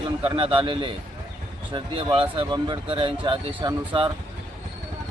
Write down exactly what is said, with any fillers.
करण्यात आलेले श्रद्धेय बाळासाहेब आंबेडकर यांच्या आदेशानुसार